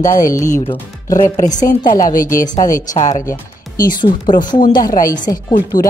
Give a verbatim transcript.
del libro representa la belleza de Charya y sus profundas raíces culturales